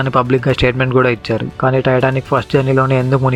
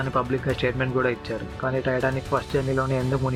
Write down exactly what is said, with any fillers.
అని పబ్లిక్గా స్టేట్మెంట్ కూడా ఇచ్చారు. కానీ టైటానిక్ ఫస్ట్ జర్నీలోనే ఎందుకు